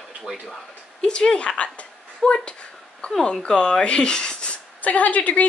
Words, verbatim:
It's way too hot. It's really hot. What? Come on, guys. It's like one hundred degrees